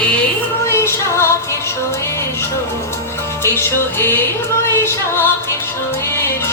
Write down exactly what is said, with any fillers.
বৈশাখ এসো এসো এসো হে বৈশাখ এসো এসো